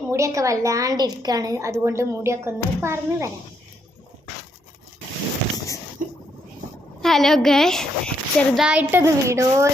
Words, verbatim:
മുടിയൊക്കെ വല്ലാണ്ടിരിക്കുകയാണ്, അതുകൊണ്ട് മുടിയൊക്കെ ഒന്ന് പറഞ്ഞു തരാം. ഹലോ ഗൈസ്, ചെറുതായിട്ടൊന്ന് വീടോ